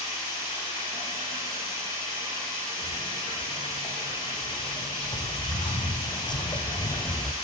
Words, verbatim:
(no speech)